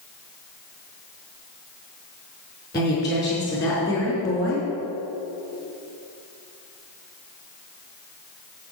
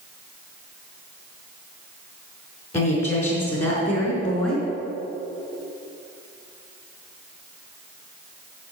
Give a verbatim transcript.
Any objections to that theory, boy?